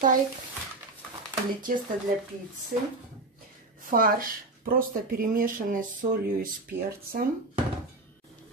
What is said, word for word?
тайп или тесто для пиццы. Фарш, просто перемешанный с солью и с перцем.